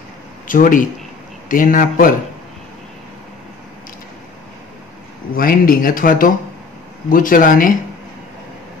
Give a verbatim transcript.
જોડી તેના પર વાઇન્ડિંગ અથવા તો ગૂંચળાને